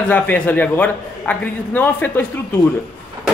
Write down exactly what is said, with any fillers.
A peça ali agora, acredito que não afetou a estrutura.